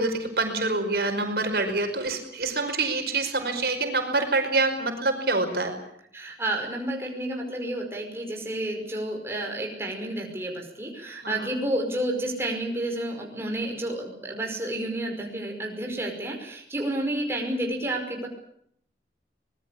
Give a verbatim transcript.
जैसे कि पंचर हो गया, नंबर कट गया, तो इस इसमें मुझे ये चीज़ समझ नहीं आई कि नंबर कट गया मतलब क्या होता है? अ, नंबर कटने का मतलब ये होता है कि जैसे जो अ, एक टाइमिंग रहती है बस की, अ, कि हाँ, वो जो जिस टाइमिंग पे जैसे उन्होंने जो बस यूनियन अध्यक्ष अध्यक्ष रहते हैं कि उन्होंने ये टाइमिंग दे दी कि आपके